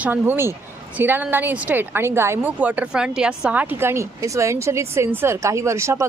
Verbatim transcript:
शानभूमी, Hiranandani estate आणि Gaimukh waterfront या सहा ठिकाणी हे स्वयंचलित सेन्सर काही वर्षापासून